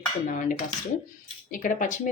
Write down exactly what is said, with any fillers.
వేసుకుందామండి. ఫస్ట్ ఇక్కడ పచ్చిమిర్చి